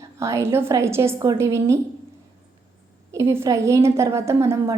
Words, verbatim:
ఆయిల్లో ఫ్రై చేసుకోండి ఇవన్నీ. ఇవి ఫ్రై అయిన తర్వాత మనం